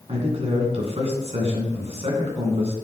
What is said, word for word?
I declare the first session of the Second Congress